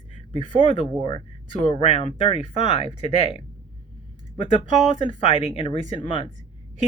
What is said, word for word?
before the war to around thirty-five today. With the pause in fighting in recent months, he